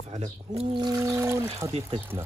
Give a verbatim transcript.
على كل حديقتنا.